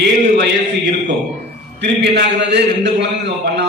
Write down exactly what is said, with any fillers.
ஏழு வயசு இருக்கும். திருப்பி என்ன ஆகுறது, ரெண்டு குழந்தை பண்ண